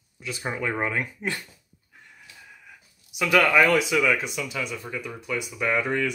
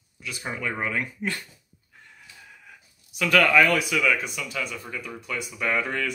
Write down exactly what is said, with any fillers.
which is currently running. Sometimes I only say that because sometimes I forget to replace the batteries.